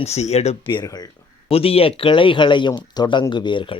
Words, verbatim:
எடுப்பீர்கள், புதிய கிளைகளையும் தொடங்குவீர்கள்.